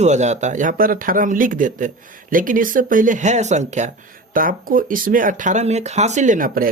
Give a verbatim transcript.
हो जाता। यहाँ पर अठारह हम लिख देते, लेकिन इससे पहले है संख्या, तो आपको इसमें अठारह में एक हासिल लेना पड़ेगा।